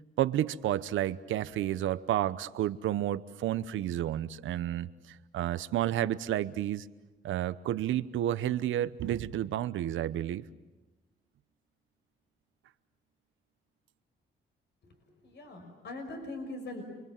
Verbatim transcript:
Public spots like cafes or parks could promote phone free zones, and uh, small habits like these uh, could lead to a healthier digital boundaries, I believe. Yeah, another thing is the